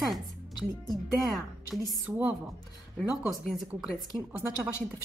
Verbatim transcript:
sens, czyli idea, czyli słowo. Logos w języku greckim oznacza właśnie te